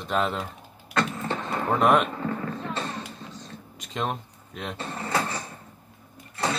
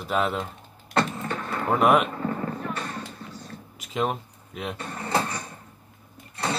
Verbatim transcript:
Die though. Or not. Just kill him. Yeah.